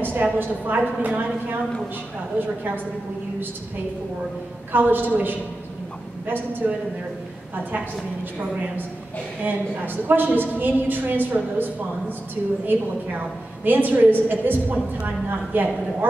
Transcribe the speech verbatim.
Established a five twenty-nine account, which uh, those are accounts that people use to pay for college tuition. You can invest into it in their uh, tax advantage programs. And uh, so the question is, can you transfer those funds to an ABLE account? The answer is, at this point in time, not yet, but there are